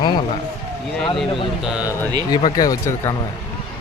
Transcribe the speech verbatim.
ఈ పక్కే వచ్చేది కాన్వాయ్.